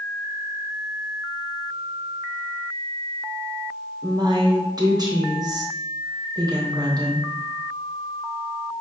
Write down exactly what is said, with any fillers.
My duties, began Brendan.